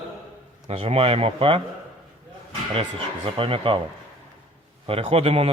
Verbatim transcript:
Нажимаємо П. Рисочку, запам'ятали. Переходимо на